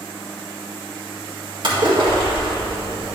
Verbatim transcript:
(no speech)